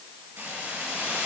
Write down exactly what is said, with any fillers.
(no speech)